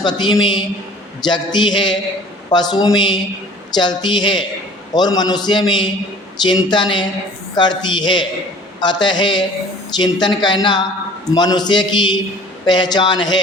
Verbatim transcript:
वनस्पति में जगती है, पशु में चलती है और मनुष्य में चिंतन करती है। अतः चिंतन करना मनुष्य की पहचान है।